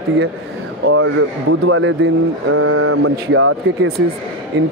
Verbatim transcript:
है और बुध वाले दिन मंशियात के केसेस इन